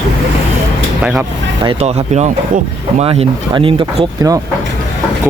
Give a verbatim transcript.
ไปครับไปต่อครับพี่น้องโอ้มาเห็นปลานิลกับกบพี่น้องก